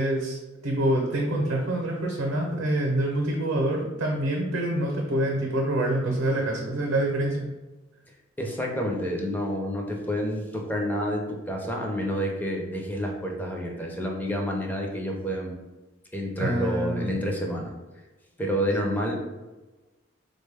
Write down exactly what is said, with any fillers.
Es, tipo, te encontrás con otras personas eh, del multijugador también, pero no te pueden, tipo, robar las cosas de la casa. Esa es la diferencia. Exactamente, no, no te pueden tocar nada de tu casa al menos de que dejes las puertas abiertas. Esa es la única manera de que ellos puedan entrar lo- el Ah, entre semana. Pero de normal,